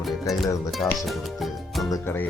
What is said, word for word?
கையில் இருந்த காசு கொடுத்து அந்த கடையை